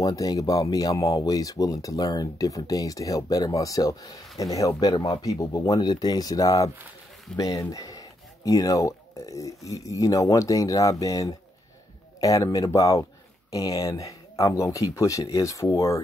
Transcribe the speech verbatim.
One thing about me, I'm always willing to learn different things to help better myself and to help better my people. But one of the things that I've been, you know, you know, one thing that I've been adamant about, and I'm going to keep pushing, is for